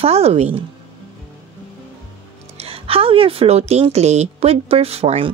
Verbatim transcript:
following: how your floating clay would perform